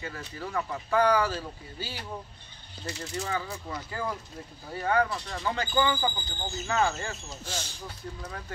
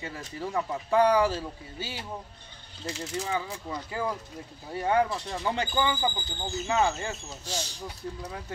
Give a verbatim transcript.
que le tiró una patada, de lo que dijo, de que se iban a agarrar con aquellos, de que traía armas, o sea, no me consta porque no vi nada de eso, o sea, eso simplemente